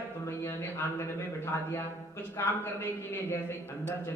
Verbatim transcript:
तो मैया ने आंगन में बिठा दिया कुछ काम करने के लिए, जैसे अंदर